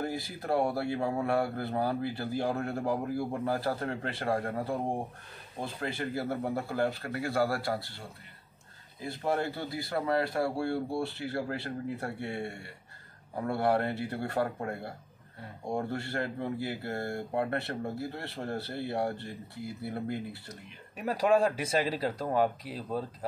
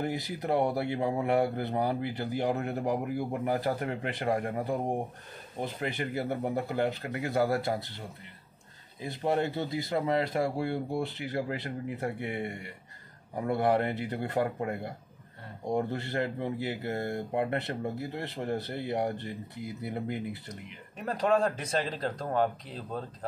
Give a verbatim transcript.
तो इसी तरह होता कि इमाम उल हक रिजवान भी जल्दी आउट हो जाते, बाबर के ऊपर ना चाहते हुए प्रेशर आ जाना था और वो उस प्रेशर के अंदर बंदा कोलैप्स करने के ज़्यादा चांसेस होते हैं। इस बार एक तो तीसरा मैच था, कोई उनको उस चीज़ का प्रेशर भी नहीं था कि हम लोग हारे हैं जीते कोई फ़र्क पड़ेगा, और दूसरी साइड पे उनकी एक पार्टनरशिप लगी, तो इस वजह से ये आज इनकी इतनी लंबी इनिंग्स चली है। नहीं, मैं थोड़ा सा डिसएग्री करता हूँ आपके ऊपर।